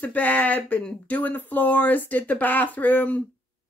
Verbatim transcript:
the bed, been doing the floors, did the bathroom,